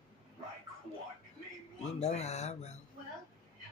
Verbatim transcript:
Like what? Name one you know thing. I will. Well,